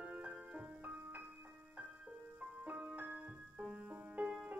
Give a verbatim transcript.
(no speech)